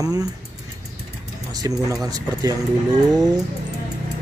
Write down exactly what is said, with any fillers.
Masih menggunakan seperti yang dulu.